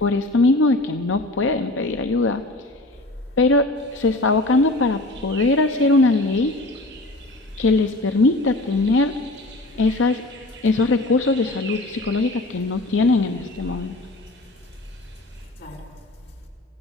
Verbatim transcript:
por esto mismo de que no pueden pedir ayuda, pero se está abocando para poder hacer una ley que les permita tener esas, esos recursos de salud psicológica que no tienen en este momento.